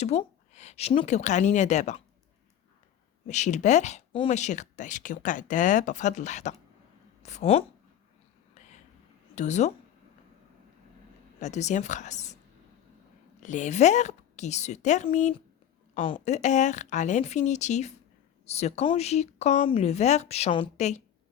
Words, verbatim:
نكتبوا شنو كيوقع لينا دابا، ماشي البارح وماشي غدا، اش كيوقع دابا في هاد اللحظه. مفهوم؟ دوزو la deuxième phrase. Les verbes qui se terminent en er à l'infinitif se conjuguent comme le verbe chanter.